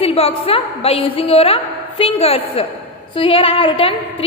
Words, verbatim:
pencil box by using your fingers. So here I have written three